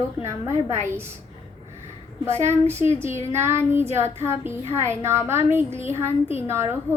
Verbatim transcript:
শ্লোক নাম্বার বাইশ। বংশী জীর্ণানি যথা বিহায় নবামে গৃহান্তি নরহ